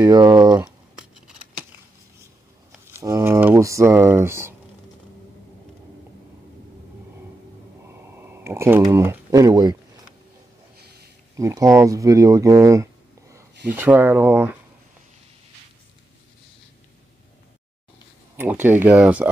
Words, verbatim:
Uh, uh, what size? I can't remember. Anyway, let me pause the video again. Let me try it on. Okay, guys.